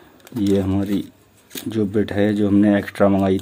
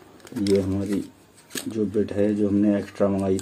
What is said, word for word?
ये हमारी जो बिट है जो हमने एक्स्ट्रा मंगाई